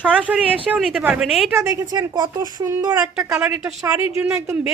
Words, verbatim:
সরাসরি এসেও নিতে পারবেন। এইটা দেখেছেন কত সুন্দর একটা কালার, এটা শাড়ির জন্য একদম